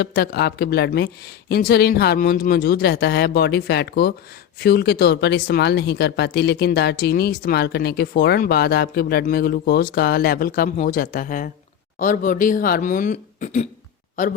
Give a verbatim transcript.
जब तक आपके ब्लड में इंसुलिन हार्मोन मौजूद रहता है, बॉडी फैट को फ्यूल के तौर पर इस्तेमाल नहीं कर पाती, लेकिन दालचीनी इस्तेमाल करने के फ़ौरन बाद आपके ब्लड में ग्लूकोज का लेवल कम हो जाता है और बॉडी हार्मोन और